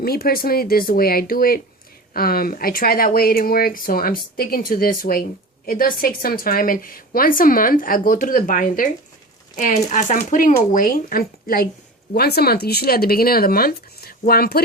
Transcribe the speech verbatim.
Me personally, this is the way I do it. Um, I tried that way, it didn't work, so I'm sticking to this way. It does take some time, and once a month, I go through the binder, and as I'm putting away, I'm like, once a month, usually at the beginning of the month, while I'm putting